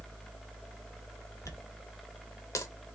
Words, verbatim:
(no speech)